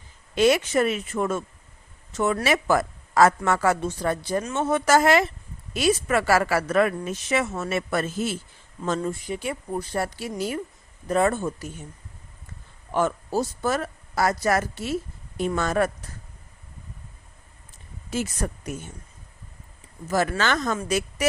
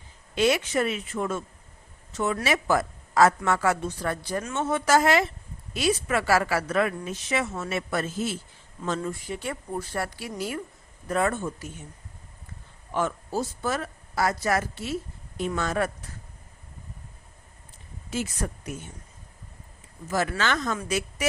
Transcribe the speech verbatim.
एक शरीर छोड़ छोड़ने पर आत्मा का दूसरा जन्म होता है। इस प्रकार का दृढ़ निश्चय होने पर ही मनुष्य के पुरुषार्थ की नींव दृढ़ होती है और उस पर आचार की इमारत टिक सकती है। वरना हम देखते